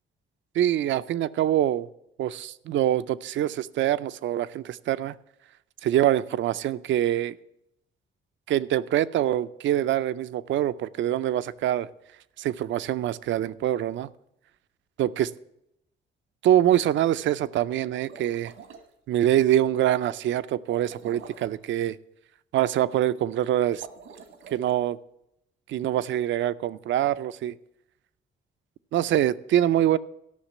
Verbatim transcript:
Sí, a fin y al cabo, pues los noticieros externos o la gente externa se lleva la información que, que interpreta o quiere dar el mismo pueblo, porque de dónde va a sacar esa información más que la del pueblo, ¿no? Lo que estuvo muy sonado es eso también, ¿eh? Que Milei dio un gran acierto por esa política de que ahora se va a poder comprar dólares que no, que no va a ser ilegal comprarlos y no sé, tiene muy buen